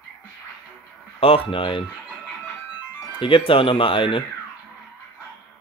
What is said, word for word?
Och nein. Hier gibt's auch noch mal eine.